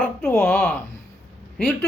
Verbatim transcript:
வரட்டுவோம். வீட்டு